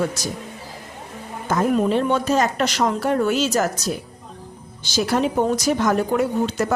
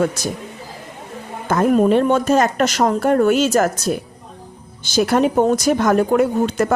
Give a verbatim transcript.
হচ্ছে, তাই মনের মধ্যে একটা শঙ্কা রয়েই যাচ্ছে। সেখানে পৌঁছে ভালো করে ঘুরতে